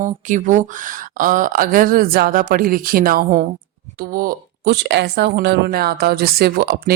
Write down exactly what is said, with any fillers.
कि वो अ, अगर ज़्यादा पढ़ी लिखी ना हो तो वो कुछ ऐसा हुनर उन्हें आता हो जिससे वो अपने